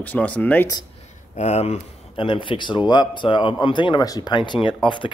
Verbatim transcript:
Looks nice and neat. Um, and then fix it all up. So I'm, I'm thinking of actually painting it off the